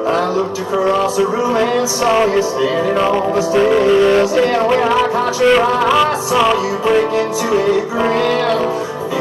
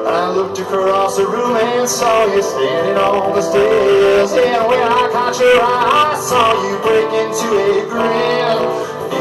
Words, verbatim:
I looked across the room and saw you standing on the stairs. Yeah, when I caught your eye, I saw you break into a grin.